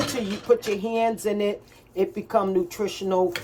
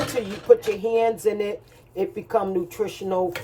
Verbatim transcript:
till you put your hands in it, it become nutritional